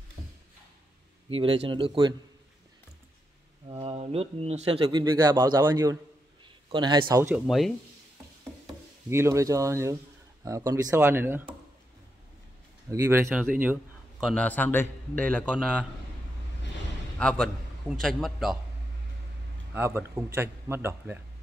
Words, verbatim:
Ghi vào đây cho nó đỡ quên. À, lướt xem sạc pin Vega báo giá bao nhiêu này. Con này hai mươi sáu triệu mấy. Ghi luôn đây cho nhớ. À, con Viettel One này nữa. Ghi vào đây cho nó dễ nhớ. Còn à, sang đây, đây là con à, Avon khung tranh mắt đỏ. Avon khung tranh mắt đỏ này.